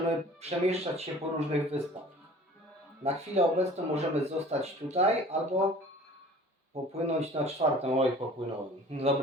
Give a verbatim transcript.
Możemy przemieszczać się po różnych wyspach. Na chwilę obecną możemy zostać tutaj albo popłynąć na czwartą. Oj, popłynąłem. Dobra.